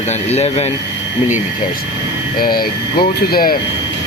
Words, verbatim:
eleven millimeters. Uh, go to the